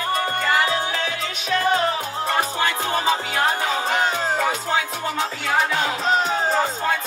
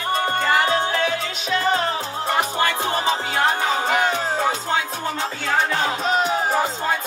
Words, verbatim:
Gotta let it show. Cross wine to my piano. Cross wine to my piano. Cross wine.